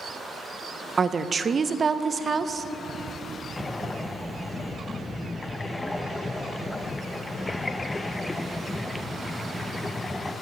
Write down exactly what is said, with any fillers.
Are there trees about this house?